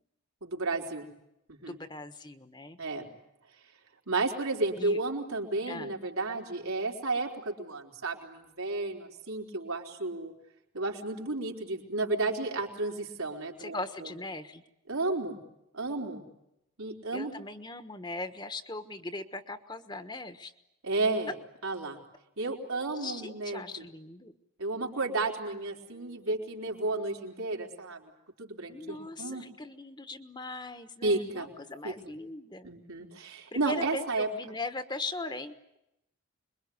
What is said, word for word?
O do Brasil. Do Uhum. Brasil, né. É. Mas, por exemplo, eu E amo também, hã. na verdade, é essa época do ano, sabe, o inverno, assim, que eu acho eu acho muito bonito de na verdade, a transição, né, Você do gosta de do neve? amo, amo, e Eu amo também amo neve, acho que eu migrei pra cá por causa da neve. É, ah lá, eu amo Gente, eu acho neve. lindo. Eu amo acordar de manhã, assim, e ver que nevou a noite inteira, sabe, ficou tudo branquinho. Nossa, Ai. fica lindo demais, né, é Fica, uma coisa mais fica. linda. Uhum. Não, Primeira vez essa que eu vi época neve até chorei.